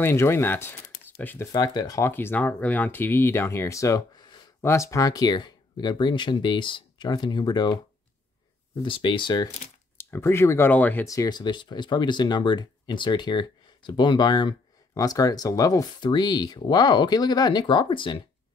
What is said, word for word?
really enjoying that, especially the fact that hockey's not really on T V down here. So last pack here, we got Brayden Schenn base, Jonathan Huberdeau, we're the spacer. I'm pretty sure we got all our hits here, so this is probably just a numbered insert here. So Bowen Byram, last card, it's a level three. Wow, okay, look at that, Nick Robertson.